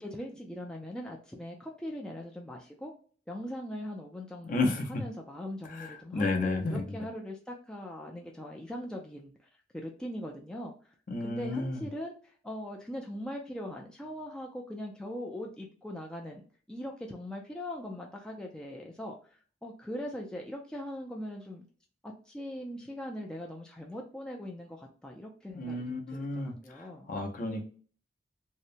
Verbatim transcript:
이게 좀 일찍 일어나면은 아침에 커피를 내려서 좀 마시고 명상을 한 오 분 정도 하면서 마음 정리를 좀 하고 그렇게 네네네네. 하루를 시작하는 게 저의 이상적인 그 루틴이거든요. 근데 음. 현실은 어 그냥 정말 필요한 샤워하고 그냥 겨우 옷 입고 나가는 이렇게 정말 필요한 것만 딱 하게 돼서 어 그래서 이제 '이렇게 하는 거면은 좀 아침 시간을 내가 너무 잘못 보내고 있는 것 같다.' 이렇게 생각이 좀 음. 들더라고요. 아 그러니